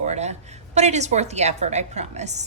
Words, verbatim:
Florida, but it is worth the effort, I promise.